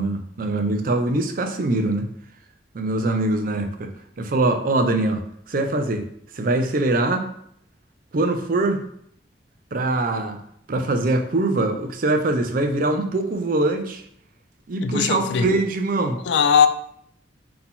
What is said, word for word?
Não, meu amigo tava o Vinícius Cassimiro, né? Meus amigos na época. Ele falou, ó, Daniel, o que você vai fazer? Você vai acelerar quando for pra, pra fazer a curva, o que você vai fazer? Você vai virar um pouco o volante e, e puxar o freio de mão. Ah.